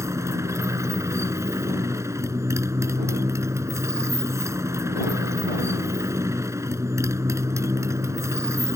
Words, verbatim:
(no speech)